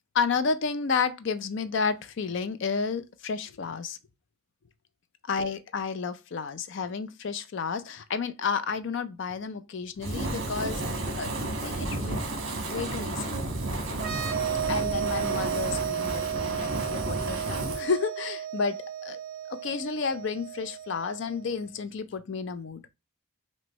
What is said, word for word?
Another thing that gives me that feeling is fresh flowers. I I love flowers. Having fresh flowers. I mean, uh, I do not buy them occasionally because I do not usually enjoy enjoy doing so. And then my mother screamed at me like you're going right now. But uh, occasionally I bring fresh flowers and they instantly put me in a mood.